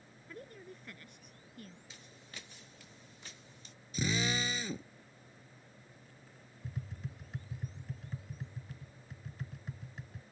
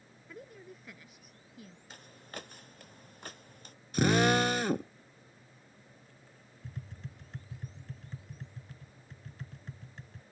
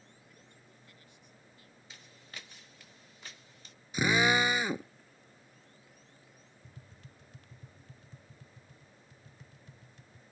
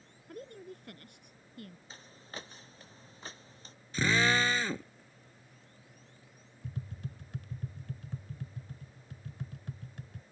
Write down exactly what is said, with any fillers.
Have you nearly finished? Yes.